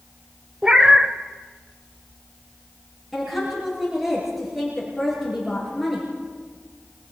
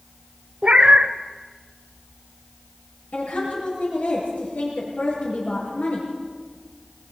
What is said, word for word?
And a comfortable thing it is to think that birth can be bought for money.